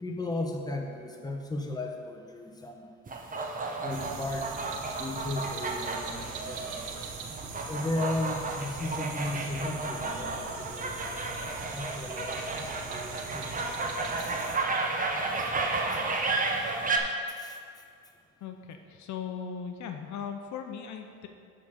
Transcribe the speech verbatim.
People also tend to spe- socialize more during summer, with parks, beaches, or even community events. Overall, the season feels productive and relaxing, especially after a long vacation. Okay. So yeah, um, for me, I th-